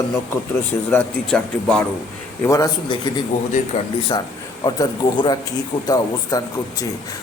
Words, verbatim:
নক্ষত্র শেষ রাত্রি চারটে বারো। এবার আসুন দেখে নিই গ্রহদের কন্ডিশান, অর্থাৎ গ্রহরা কী কোথাও অবস্থান করছে